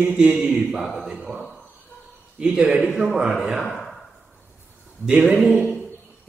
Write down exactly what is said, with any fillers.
තේජී විපාක දෙනවා. ඊට වැඩි ප්‍රමාණයක් දෙවෙනි